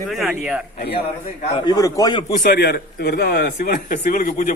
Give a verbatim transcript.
இவரு கோயில் பூசாரியார். இவர் தான் சிவன் சிவனுக்கு பூஜை